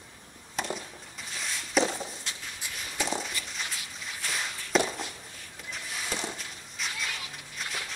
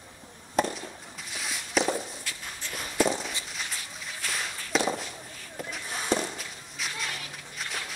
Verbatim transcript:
(no speech)